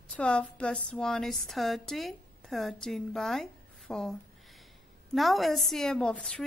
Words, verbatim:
twelve plus one is thirteen. thirteen by four. Now L C M of three